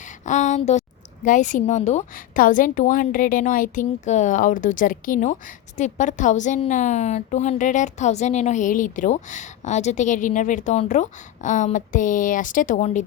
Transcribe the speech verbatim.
ದೋ ಗೈಸ್ ಇನ್ನೊಂದು thousand two hundred ಏನೋ ಐ ಥಿಂಕ್ ಅವ್ರದ್ದು jerkin slipper thousand two hundred R thousand ಏನೋ ಹೇಳಿದರು. ಜೊತೆಗೆ ಡಿನ್ನರ್ ವೇರ್ ತೊಗೊಂಡ್ರು ಮತ್ತು ಅಷ್ಟೇ ತೊಗೊಂಡಿದ್ದು.